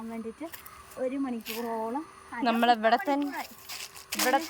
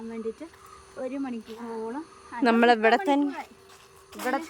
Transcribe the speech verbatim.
വേണ്ടിയിട്ട് ഒരു മണിക്കൂറോളം നമ്മളിവിടെ തന്നെ ഇവിടെ